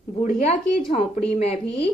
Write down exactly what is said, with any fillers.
बुढ़िया की झोंपड़ी में भी